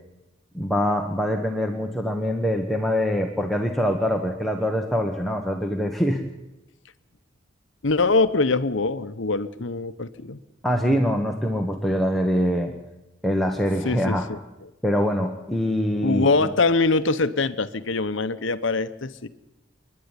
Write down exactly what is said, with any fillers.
Va, va a depender mucho también del tema de, porque has dicho Lautaro, pero es que Lautaro estaba lesionado, ¿sabes lo que quiero decir? No, pero ya jugó, jugó el último partido. Ah, sí, no, no estoy muy puesto yo en la serie, en la Sí, serie sí, sí. A. Pero bueno, Jugó y hasta el minuto setenta, así que yo me imagino que ya para este sí.